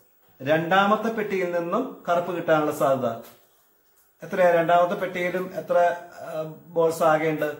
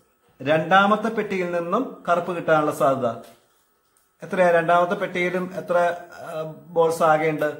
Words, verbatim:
രണ്ടാമത്തെ പെട്ടിയിൽ നിന്നും കറുപ്പ് കിട്ടാനുള്ള സാധ്യത എത്രയാ? രണ്ടാമത്തെ പെട്ടിയിലും എത്ര ബോൾസ് ആകെയുണ്ട്?